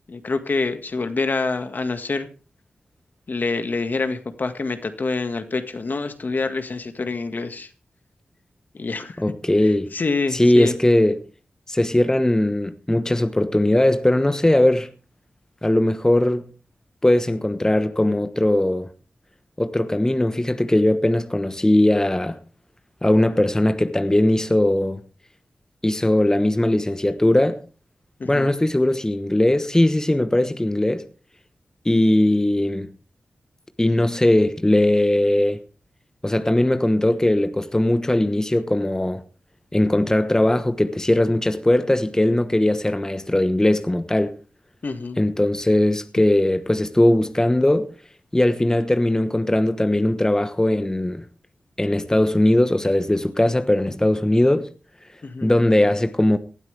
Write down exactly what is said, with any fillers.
Y creo que si volviera a nacer, le, le dijera a mis papás que me tatúen al pecho, no estudiar licenciatura en inglés. Y ya. Ok, Sí, sí, es sí. que se cierran muchas oportunidades, pero no sé, a ver, a lo mejor puedes encontrar como otro, otro camino. Fíjate que yo apenas conocí a, a una persona que también hizo, hizo la misma licenciatura. Bueno, no Ujú. estoy seguro si inglés, sí, sí, sí, me parece que inglés. Y, y no sé, le, o sea, también me contó que le costó mucho al inicio como encontrar trabajo, que te cierras muchas puertas y que él no quería ser maestro de inglés como tal. Ujú. Entonces, que pues estuvo buscando y al final terminó encontrando también un trabajo en, en Estados Unidos, o sea, desde su casa, pero en Estados Unidos, Ujú. donde hace como